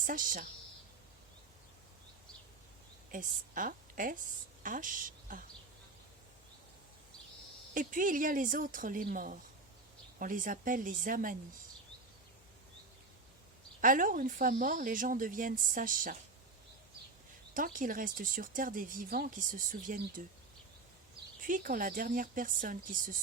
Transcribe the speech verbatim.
Sacha. S A S H A. Et puis il y a les autres, les morts. On les appelle les Amani. Alors, une fois morts, les gens deviennent Sacha. Tant qu'il reste sur terre des vivants qui se souviennent d'eux. Puis, quand la dernière personne qui se